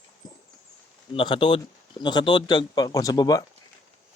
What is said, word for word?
nakatuod nakatuod kag pa kon sa baba.